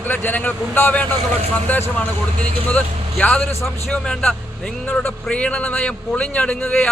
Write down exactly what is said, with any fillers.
ജനങ്ങൾക്ക് ഉണ്ടാവേണ്ടെന്നുള്ളൊരു സന്ദേശമാണ് കൊടുത്തിരിക്കുന്നത്. യാതൊരു സംശയവും വേണ്ട, നിങ്ങളുടെ പ്രീണന നയം പൊളിഞ്ഞടുങ്ങുകയാണ്.